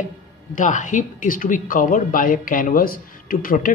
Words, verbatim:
The hip is to be covered by a canvas to protect